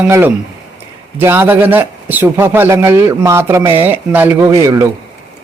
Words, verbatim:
ങ്ങളും ജാതകന് ശുഭഫലങ്ങൾ മാത്രമേ നൽകുകയുള്ളൂ.